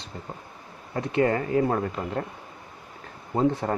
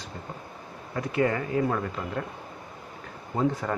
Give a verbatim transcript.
ಅದಕ್ಕೆ ಏನು ಮಾಡಬೇಕು ಅಂದರೆ ಒಂದು ಸಲ